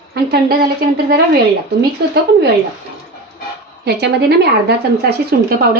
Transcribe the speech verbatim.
आणि थंड झाल्याच्या नंतर जरा वेळ लागतो, मिक्स होतं पण वेळ लागतो. ह्याच्यामध्ये ना मी अर्धा चमचा अशी सुंठ पावडर